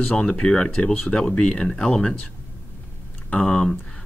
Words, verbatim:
on the periodic table, so that would be an element. Um,